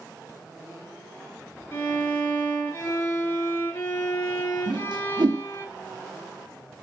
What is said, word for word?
(no speech)